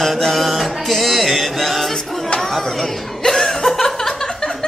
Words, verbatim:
Nada queda. Ah, perdón.